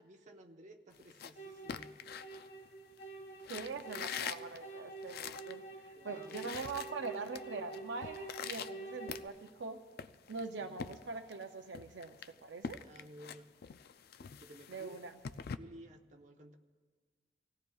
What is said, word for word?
Mi San Andretta fresquísimo. ¿Qué es lo que vamos a hacer? Bueno, yo no me voy a poner a recrear imagen y entonces en un ratico nos llamamos para que la socialicemos, ¿te parece? Ah, muy bien. De una. Julia, hasta